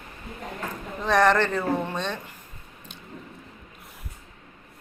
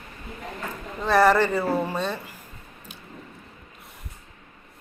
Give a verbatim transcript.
വേറൊരു റൂം.